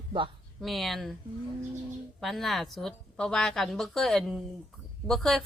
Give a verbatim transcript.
บ่แมนฝันล่าสุดเพราะว่ากันบ่เคยอันบ่เคย